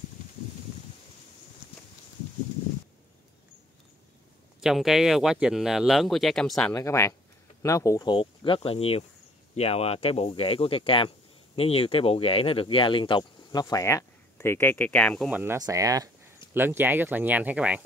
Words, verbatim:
Trong cái quá trình lớn của trái cam sành đó các bạn, nó phụ thuộc rất là nhiều vào cái bộ rễ của cây cam. Nếu như cái bộ rễ nó được ra liên tục, nó khỏe thì cây cây cam của mình nó sẽ lớn trái rất là nhanh ha các bạn.